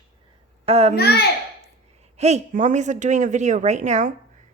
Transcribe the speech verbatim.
Um, no! Hey, Mommy's doing a video right now.